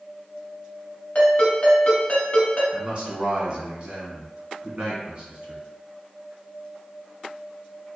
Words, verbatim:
I must arise and examine. Good night, my sister.